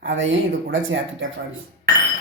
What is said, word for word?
அதையும் இது கூட சேர்த்துட்டேன் ஃப்ரெண்ட்ஸ்.